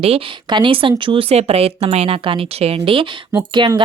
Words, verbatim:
కనీసం చూసే ప్రయత్నమైనా కానీ చేయండి. ముఖ్యంగా